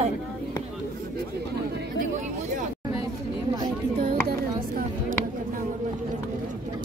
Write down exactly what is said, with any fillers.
देखो